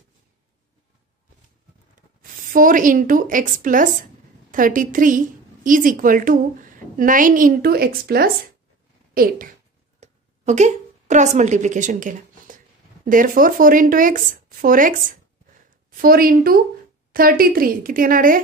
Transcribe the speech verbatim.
four into x plus thirty-three is equal to nine into x plus eight. Okay, cross multiplication केला. Therefore four into x, four x, four into thirty-three किती येणार आहे?